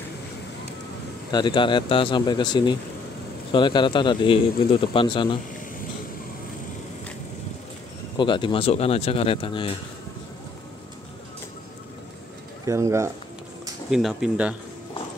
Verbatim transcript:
dari kereta sampai ke sini. Soalnya kereta ada di pintu depan sana. Kok gak dimasukkan aja keretanya ya, biar nggak pindah-pindah.